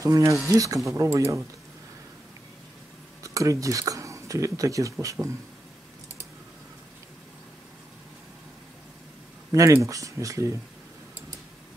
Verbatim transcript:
У меня с диском, попробую я вот открыть диск таким способом. У меня Linux, если